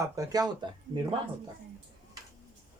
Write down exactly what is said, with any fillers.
आपका क्या होता है? निर्माण होता है।